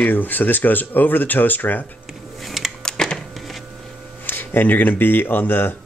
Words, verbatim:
So this goes over the toe strap, and you're going to be on the